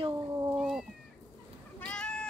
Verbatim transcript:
よー。